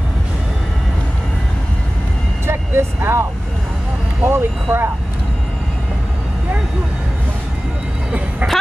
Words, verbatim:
Check this out. Holy crap.